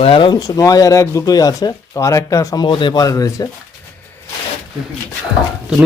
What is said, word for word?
Around নয় আর এক দুটোই আছে, তো আর একটা সম্ভবত এপারে রয়েছে। তো